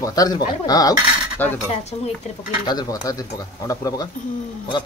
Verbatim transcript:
तार दिन पका हां आउ तार दिन पका अच्छा मु इतरे पका तार दिन पका तार दिन पका अंडा पूरा पका पका